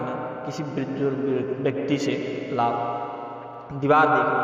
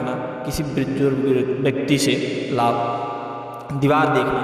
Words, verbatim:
किसी बुजुर्ग व्यक्ति से लाभ, दीवार देखना,